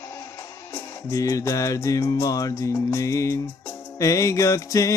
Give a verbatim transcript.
Bir derdim var dinleyin, ey gökte